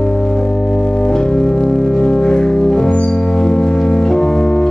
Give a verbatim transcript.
(no speech)